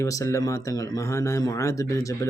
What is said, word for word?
വസല്ലമ തങ്ങൾ മഹാനായ Muadh bin ജബൽ